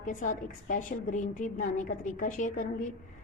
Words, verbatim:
के साथ एक स्पेशल ग्रीन टी बनाने का तरीका शेयर करूंगी।